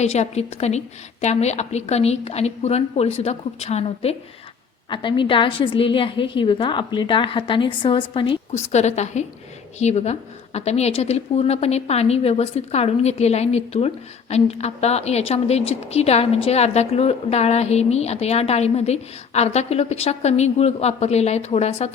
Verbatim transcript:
पाहिजे आपली कणिक, त्यामुळे आपली कणिक आणि पुरणपोळीसुद्धा खूप छान होते। आता मी डाळ शिजलेली आहे, ही बघा आपली डाळ हाताने सहजपणे कुस्करत आहे, ही बघा। आता मी याच्यातील पूर्णपणे पाणी व्यवस्थित काढून घेतलेलं आहे नितळून, आणि आता याच्यामध्ये जितकी डाळ म्हणजे अर्धा किलो डाळ आहे मी, आता या डाळीमध्ये अर्धा किलोपेक्षा कमी गूळ वापरलेला आहे थोडासा।